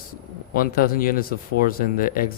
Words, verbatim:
one thousand units of force in the X